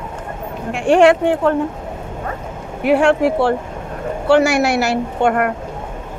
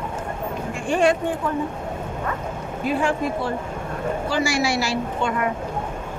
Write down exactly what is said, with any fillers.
You help me call na. You help me call. Call nine nine nine for her.